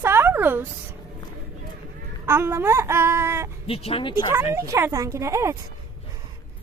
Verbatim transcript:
Saurus. Anlamı e, dikenli, dikenli kertenkele. kertenkele. Evet.